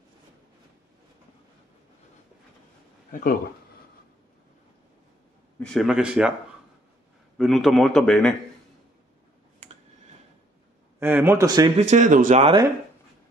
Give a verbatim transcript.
Eccolo qua. Mi sembra che sia venuto molto bene. È molto semplice da usare,